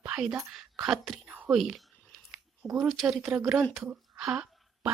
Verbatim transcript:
फायदा खात्रीनं होईल. गुरुचरित्र ग्रंथ हा